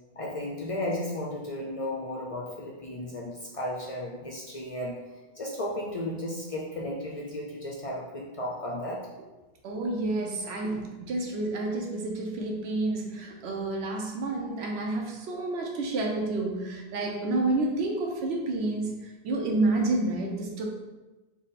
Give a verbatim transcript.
I think today I just wanted to know more about Philippines and its culture, history, and just hoping to just get connected with you to just have a quick talk on that. Oh yes, I just re- I just visited Philippines uh, last month, and I have so much to share with you. Like now, when you think of Philippines, you imagine right the